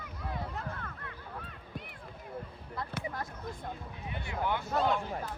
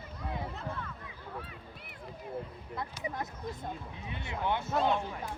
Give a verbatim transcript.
А ти наш писав?